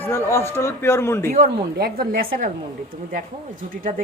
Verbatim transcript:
Original Australian pure মুন্ডি, pure মুন্ডি একদম ন্যাচারাল মুন্ডি। তুমি দেখো ঝুটিটা